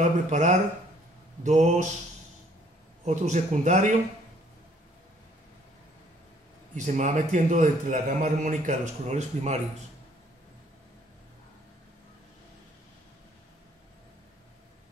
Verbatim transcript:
Voy a preparar dos otros secundarios y se me va metiendo dentro de la gama armónica de los colores primarios.